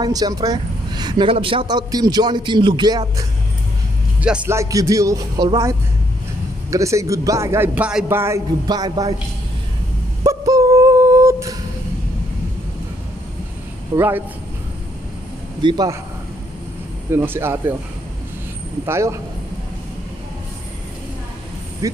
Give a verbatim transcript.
Siyempre, mega love shoutout Team Johnny, Team Luget, just like you do. Alright, gonna say goodbye guys, bye bye, goodbye bye. Poot poot. Alright, di pa, you know, si ate oh. Tayo